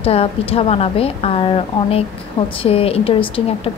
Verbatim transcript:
একটা পিঠা বানাবে আর অনেক হচ্ছে ইন্টারেস্টিং একটা